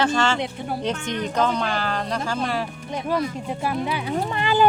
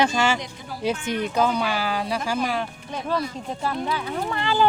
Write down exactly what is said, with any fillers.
นะคะ เอฟ ซี ก็มานะคะมาร่วมกิจกรรมได้เอามาเลย